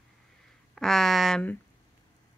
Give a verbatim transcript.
Um,